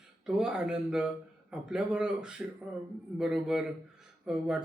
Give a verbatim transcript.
तो आनंद आपल्याबरोबर बरोबर वाट